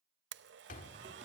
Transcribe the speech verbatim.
(no speech)